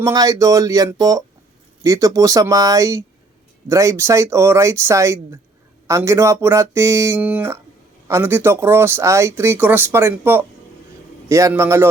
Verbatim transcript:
Mga idol, yan po. Dito po sa may drive side o right side, ang ginawa po nating ano dito, cross ay three cross pa rin po. Yan mga lord.